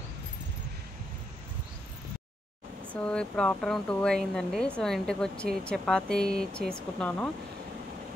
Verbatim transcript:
So ఇప్పుడు afternoon two అయిందండి. So ఇంటికి వచ్చి చపాతీ చేసుకున్నాను.